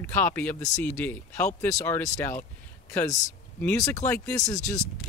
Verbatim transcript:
copy of the C D. Help this artist out, because music like this is just